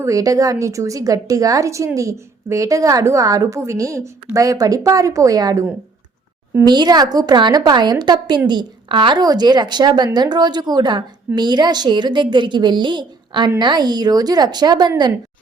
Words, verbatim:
వేటగాడిని చూసి గట్టిగా అరిచింది. వేటగాడు ఆ అరుపు విని భయపడి పారిపోయాడు. మీరాకు ప్రాణపాయం తప్పింది. ఆ రోజే రక్షాబంధన్ రోజు కూడా. మీరా షేరు దగ్గరికి వెళ్ళి, అన్నా ఈరోజు రక్షాబంధన్,